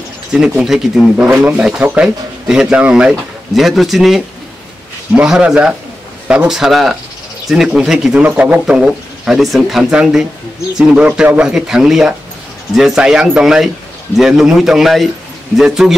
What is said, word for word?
chini kongthai kiting bogon naithokai tehetlang nai jehetu chini maharaja tabuk sara chini kongthai kiting no kobok tongo hadi sing thanjang di chini borok te obo haki thanglia je chayang tongnai je lumui tongnai je chuk